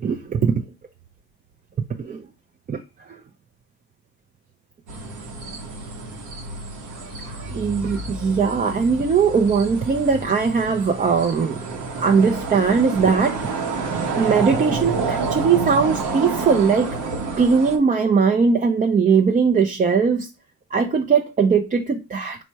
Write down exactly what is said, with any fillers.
Yeah, and you know, one thing that I have um, understand is that meditation actually sounds peaceful, like cleaning my mind and then labeling the shelves. I could get addicted to that